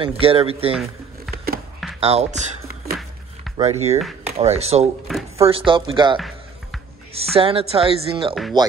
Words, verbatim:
and get everything out right here. All right, so first up we got sanitizing wipe.